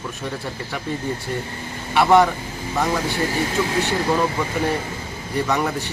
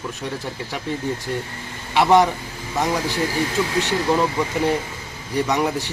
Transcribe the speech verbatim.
স্বৈরাচারকে চাপিয়ে দিয়েছে। আবার বাংলাদেশের এই চব্বিশের গণ অভ্যুত্থানে যে বাংলাদেশি